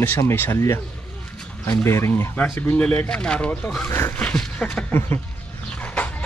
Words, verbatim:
Sa may salya ang bearing niya. Nasi Gunyaleka, naroto.